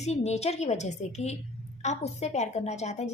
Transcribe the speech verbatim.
किसी नेचर की वजह से कि आप उससे प्यार करना चाहते हैं